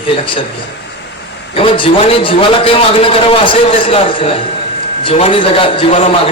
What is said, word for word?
हे लक्षात घ्या. तेव्हा जीवाने जीवाला काही मागणं करावं असेल त्यातला अर्थ नाही. जीवाने जगा जीवाला मागणं